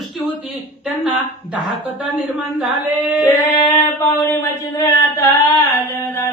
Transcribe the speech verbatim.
सृष्टी होती त्यांना दहा कथा निर्माण झाले. पाहुणे मच्छिंद्रनाथ